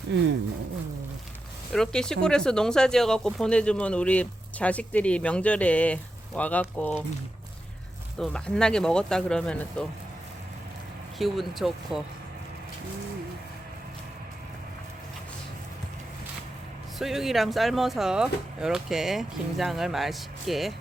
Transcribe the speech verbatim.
음. 이렇게 시골에서 농사 지어갖고 보내주면 우리 자식들이 명절에 와갖고 음. 또 맛나게 먹었다 그러면은 또 기분 좋고. 음. 수육이랑 삶아서 이렇게 김장을 맛있게